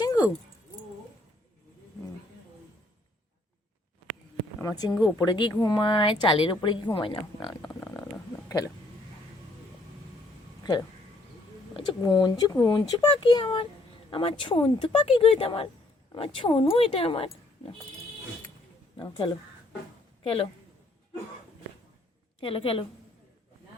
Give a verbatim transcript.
চিঙ্গু আমার চিঙ্গু উপরে গিয়ে ঘুমায়, চালের উপরে গিয়ে ঘুমায় না। না না না না না খেলো খেলো। আচ্ছা গঞ্জু গঞ্জু পাখি আমার, আমার ছন্তু পাখি গো, এটা আমার, আমার ছনু এটা আমার। না খেলো খেলো খেলো খেলো।